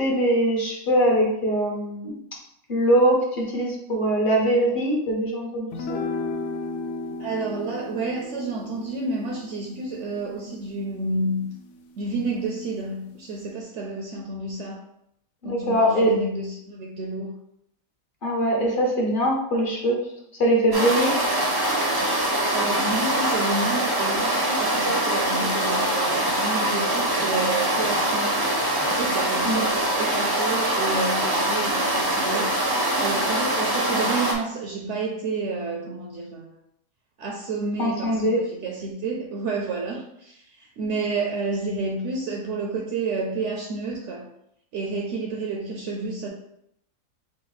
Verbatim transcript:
les cheveux avec euh, l'eau que tu utilises pour euh, laver le riz, t'as déjà entendu ça? Alors là, ouais, ça j'ai entendu, mais moi j'utilise plus euh, aussi du, du vinaigre de cidre. Je sais pas si tu avais aussi entendu ça. Donc tu D'accord. mélanges le Et vinaigre de cidre avec de l'eau. ah ouais, et ça c'est bien pour les cheveux, tu trouves ça les fait briller? Euh, non, ça c'est le menthe, euh, parce que ça c'est euh, une huile de type euh, kérastase. En fait, ça permet d'éclater et euh, les cheveux naturels. Euh, c'est juste parce que c'est vraiment, j'ai pas été, euh, comment dire, euh, assommée par son Entendez? efficacité. Ouais, voilà. Mais euh, je dirais plus pour le côté euh, pH neutre et rééquilibrer le cuir chevelu, ça